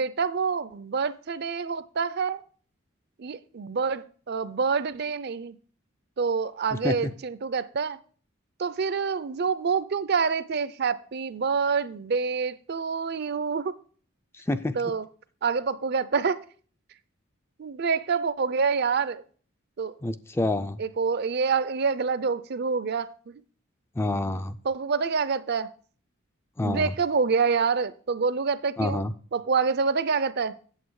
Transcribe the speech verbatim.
बेटा वो बर्थडे होता है, ये बर्ड बर्ड डे नहीं। तो आगे चिंटू कहता है तो फिर जो वो क्यों कह रहे थे हैप्पी बर्थडे टू यू। तो आगे पप्पू कहता है ब्रेकअप हो गया यार। तो अच्छा एक और ये ये अगला जोक शुरू हो गया। हाँ पप्पू पता क्या कहता है, हाँ ब्रेकअप हो गया यार। तो गोलू कहता है हाँ क्यों? हाँ पप्पू आगे से पता क्या कहता है,